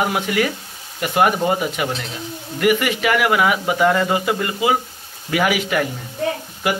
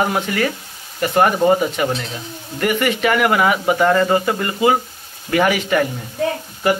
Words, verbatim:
मछली का स्वाद बहुत अच्छा बनेगा। देसी स्टाइल में बना बता रहे हैं दोस्तों, बिल्कुल बिहारी स्टाइल में।